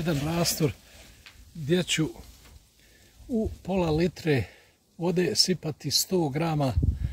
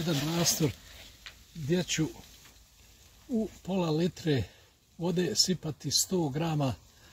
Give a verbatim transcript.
Jedan rastor gdje ću u pola litre vode sipati sto grama